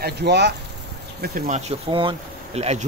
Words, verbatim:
اجواء مثل ما تشوفون الاجواء